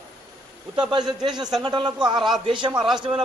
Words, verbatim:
ఉత్తరప్రదేశ్ చేసిన సంఘటనలకు ఆ దేశం ఆ రాష్ట్రమైన